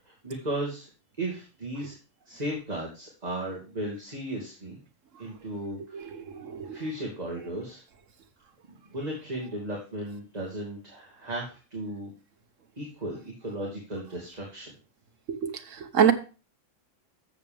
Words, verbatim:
Because if these safeguards are built seriously into future corridors, bullet train development doesn't have to equal ecological destruction. Another